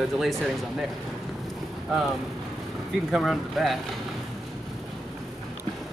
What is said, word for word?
the delay settings on there. Um, if you can come around to the back.